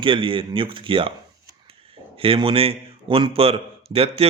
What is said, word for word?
के लिए नियुक्त किया। हे मुने, उन पर दैत्य